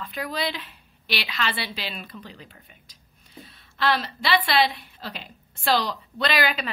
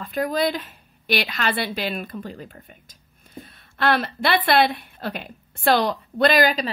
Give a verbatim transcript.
softer wood, it hasn't been completely perfect. Um, that said, okay, so would I recommend